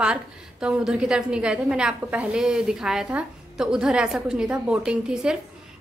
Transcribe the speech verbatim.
Park, तो हम उधर की तरफ नहीं गए थे। मैंने आपको पहले दिखाया था, तो उधर ऐसा कुछ नहीं था, बोटिंग थी सिर्फ।